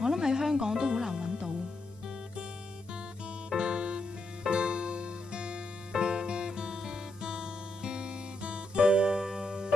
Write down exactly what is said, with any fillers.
我諗喺香港都好難揾到。